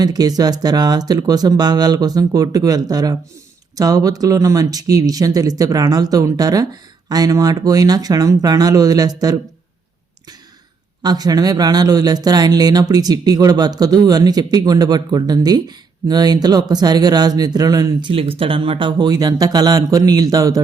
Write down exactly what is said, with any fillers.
మీద కేసు వేస్తారా? ఆస్తుల కోసం, భాగాల కోసం కోర్టుకు వెళ్తారా? చావు బతుకులో ఉన్న మనిషికి ఈ విషయం తెలిస్తే ప్రాణాలతో ఉంటారా? ఆయన మాట పోయినా క్షణం ప్రాణాలు వదిలేస్తారు. ఆ క్షణమే ప్రాణాలు వదిలేస్తారు. ఆయన లేనప్పుడు ఈ చిట్టి కూడా బతకదు అని చెప్పి గుండె పట్టుకుంటుంది. ఇంకా ఇంతలో ఒక్కసారిగా రాజు నిద్రలో నుంచి లెగుస్తాడనమాట. ఓ ఇదంతా కళ అనుకొని నీళ్ళు తాగుతాడు.